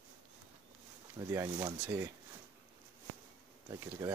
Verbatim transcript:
We're the only ones here. They could have got